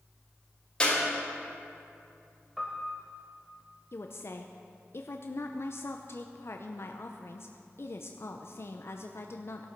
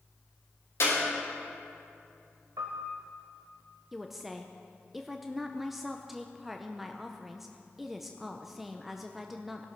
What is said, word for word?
He would say, "If I do not myself take part in my offerings, it is all the same as if I did not